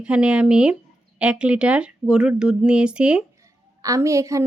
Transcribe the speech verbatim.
এখানে আমি এক লিটার গরুর দুধ নিয়েছি। আমি এখানে